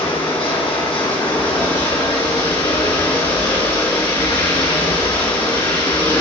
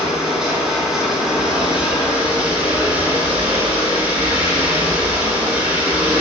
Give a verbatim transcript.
(no speech)